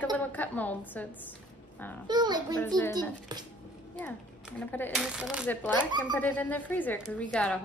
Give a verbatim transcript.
The little cup mold, so it's, I don't know. No, like when you did. Yeah, I'm gonna put it in this little Ziploc and put it in the freezer because we got a